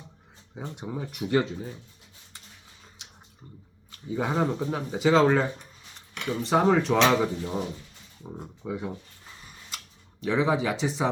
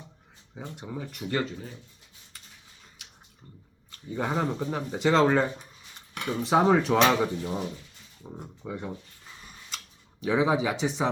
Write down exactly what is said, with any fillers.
그냥 정말 죽여주네. 이거 하나면 끝납니다. 제가 원래 좀 쌈을 좋아하거든요. 그래서 여러 가지 야채 쌈